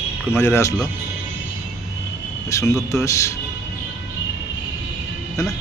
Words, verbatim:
নজরে আসলো, সুন্দর তো বেশ, তাই না?